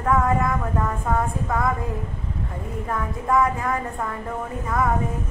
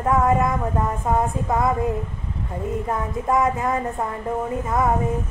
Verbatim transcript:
रामदासासी पावे खरी गांजिता ध्यान सांडोणी धावे